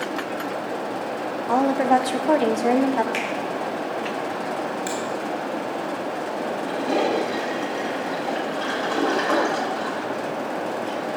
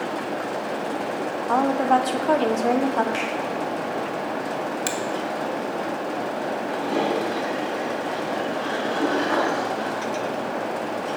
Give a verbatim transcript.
All of the Vox recordings are in the hub.